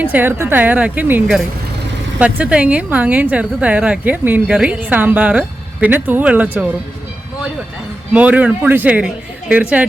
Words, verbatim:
ചേർത്ത് തയ്യാറാക്കിയ മീൻകറി, പച്ചത്തേങ്ങയും മാങ്ങയും ചേർത്ത് തയ്യാറാക്കിയ മീൻകറി, സാമ്പാർ, പിന്നെ തൂവെള്ളച്ചോറും മോരും പുളിശ്ശേരി. തീർച്ചയായിട്ടും